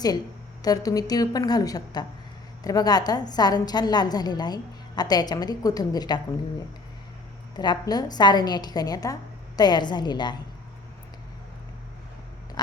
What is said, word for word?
असेल तर तुम्ही तीळ पण घालू शकता. तर बघा आता सारण छान लाल झालेलं आहे. आता याच्यामध्ये कोथिंबीर टाकून घेऊयात. तर आपलं सारण या ठिकाणी आता तयार झालेलं आहे.